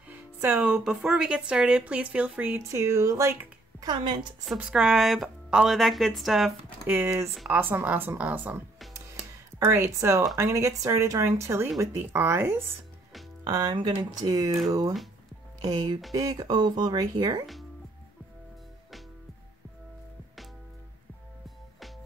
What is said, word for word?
So before we get started, please feel free to like, comment, subscribe, all of that good stuff is awesome, awesome, awesome. All right, so I'm gonna get started drawing Tilly with the eyes. I'm gonna do a big oval right here.